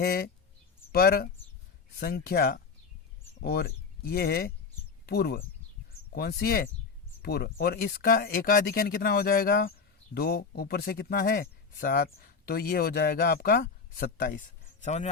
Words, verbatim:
है पर संख्या और ये है पूर्व। कौन सी है? पूर्व। और इसका एकाधिक यानी कितना हो जाएगा? दो, ऊपर से कितना है? सात, तो ये हो जाएगा आपका सत्ताईस। समझ में